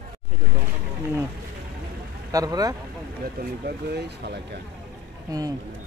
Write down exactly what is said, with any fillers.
তারপরে বেতন বিভাগ ওই সালাইটা হুম